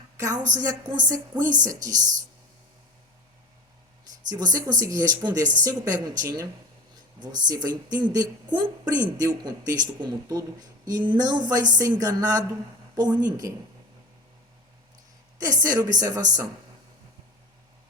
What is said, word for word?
causa e a consequência disso. Se você conseguir responder essas cinco perguntinhas, você vai entender, compreender o contexto como um todo e não vai ser enganado por ninguém. Terceira observação.